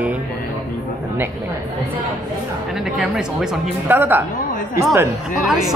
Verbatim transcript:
Neck, neck. And then the camera is always on him. Tak, tak, tak. Oh, it's turn. Oh,